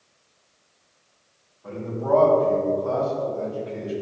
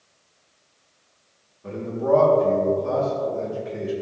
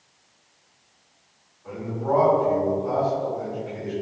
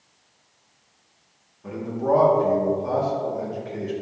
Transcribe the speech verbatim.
But in the broad view, classical education